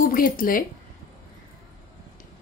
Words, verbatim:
तूप घेतलंय